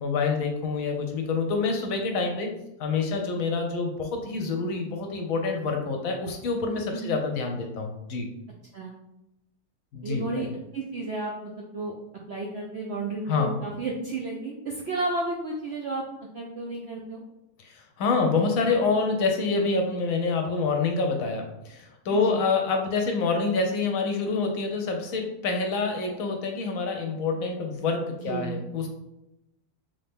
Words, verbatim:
Mobile देखूँ या कुछ भी करूँ, तो मैं सुबह के टाइम पे हमेशा जो मेरा जो बहुत ही ज़रूरी, बहुत ही इम्पोर्टेंट वर्क होता है, उसके ऊपर मैं सबसे ज़्यादा हुँ, ध्यान देता हूँ। जी। अच्छा। ये जी, बड़ी बताइए। अच्छी चीज़ है आप मतलब जो अप्लाई करते हैं बाउंड्री मुझे हाँ। काफ़ी अच्छी लगी। इसके अलावा भी कोई चीज़ें जो आप करते हो, नहीं करते हो? हाँ, बहुत सारे और जैसे ये अभी अब मैंने आपको मॉर्निंग का बताया। तो अ, जी। अब जैसे मॉर्निंग जैसे ही हमारी शुरू होती है, तो सबसे पहला एक तो होता है कि हमारा इम्पोर्टेंट वर्क क्या है? उस